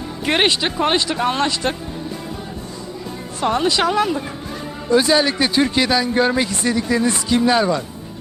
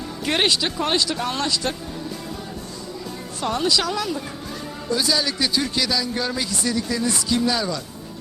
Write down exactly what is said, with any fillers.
Görüştük, konuştuk, anlaştık. Sonra nişanlandık. Özellikle Türkiye'den görmek istedikleriniz kimler var?